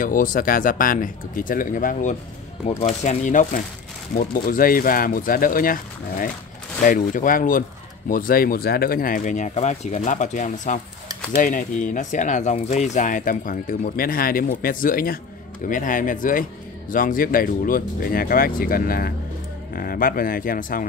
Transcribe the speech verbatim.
Osaka Japan này, cực kỳ chất lượng các bác luôn. Một vòi sen inox này, một bộ dây và một giá đỡ nhá. Đấy, đầy đủ cho các bác luôn. Một dây, một giá đỡ như này, về nhà các bác chỉ cần lắp vào cho em là xong. Dây này thì nó sẽ là dòng dây dài tầm khoảng từ một mét hai đến một mét rưỡi nhá. Từ một mét hai đến một mét rưỡi. Gioăng giếc đầy đủ luôn. Về nhà các bác chỉ cần là à, bắt vào này cho em là xong này.